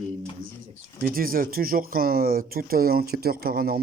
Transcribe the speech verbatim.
Des, des Mais disent toujours qu'un tout enquêteur paranormal